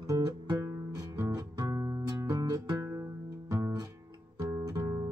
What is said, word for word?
(no speech)